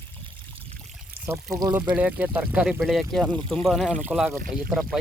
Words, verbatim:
ಸೊಪ್ಪುಗಳು ಬೆಳೆಯೋಕ್ಕೆ, ತರಕಾರಿ ಬೆಳೆಯೋಕ್ಕೆ ಅನು ತುಂಬಾ ಅನುಕೂಲ ಆಗುತ್ತೆ ಈ ಥರ ಪೈ